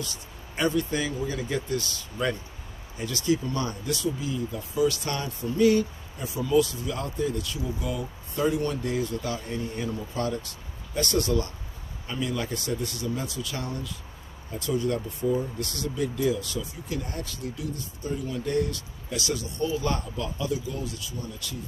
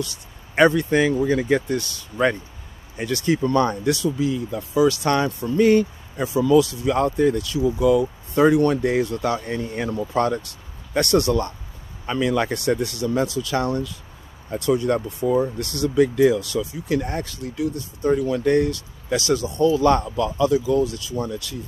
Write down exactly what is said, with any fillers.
everything. We're gonna get this ready. And just keep in mind, this will be the first time for me and for most of you out there that you will go thirty-one days without any animal products. That says a lot. I mean, like I said, this is a mental challenge. I told you that before. This is a big deal. So if you can actually do this for thirty-one days, that says a whole lot about other goals that you want to achieve.